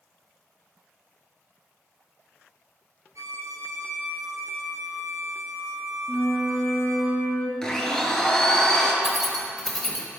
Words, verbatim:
(no speech)